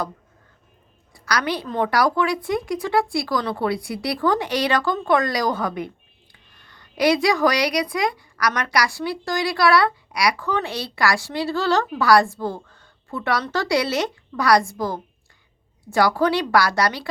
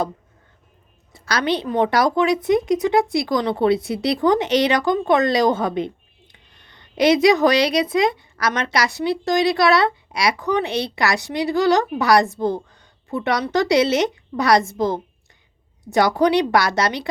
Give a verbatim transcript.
আমি মোটাও করেছি, কিছুটা চিকনও করেছি। দেখুন এই রকম করলেও হবে। এই যে হয়ে গেছে আমার কাশ্মীর তৈরি করা। এখন এই কাশ্মীরগুলো ভাজবো, ফুটন্ত তেলে ভাজবো। যখনই বাদামি